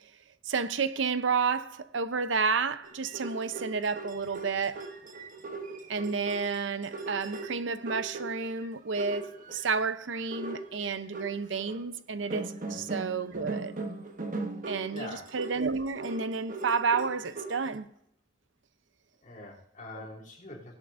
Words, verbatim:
some chicken broth over that just to moisten it up a little bit. And then um, cream of mushroom with sour cream and green beans. And it is so good. And you yeah. just put it in there, and then in five hours, it's done. Yeah, and she would just